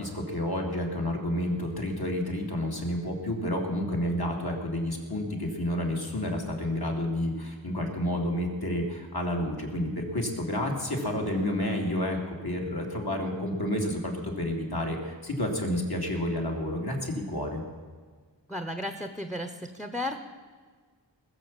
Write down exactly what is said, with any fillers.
Capisco che oggi, ecco, è un argomento trito e ritrito, non se ne può più, però comunque mi hai dato, ecco, degli spunti che finora nessuno era stato in grado di in qualche modo mettere alla luce. Quindi per questo grazie, farò del mio meglio, ecco, per trovare un compromesso e soprattutto per evitare situazioni spiacevoli al lavoro. Grazie di cuore. Guarda, grazie a te per esserti aperta